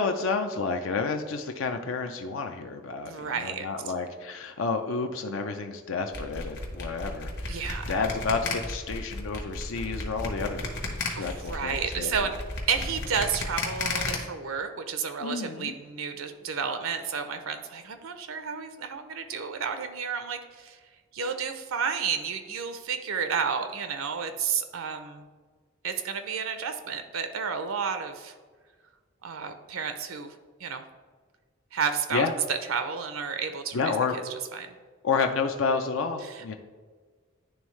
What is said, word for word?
Oh, it sounds like it. I mean, that's just the kind of parents you wanna hear about, you know, not Right. like, "Oh, oops, and everything's desperate and whatever. Yeah. Dad's about to get stationed overseas," or all the other dreadful things Right, that so and he does travel a little bit for work, which is a relatively Mhm. new de development, so my friend's like, "I'm not sure how he's how I'm gonna do it without him here." I'm like, "You'll do fine. You you'll figure it out," you know? It's, um, it's gonna be an adjustment, but there are a lot of, uh, parents who, you know, have spouses Yeah. that travel and are able to Yeah, raise the kids or just fine. or have no spouse at all. Yeah.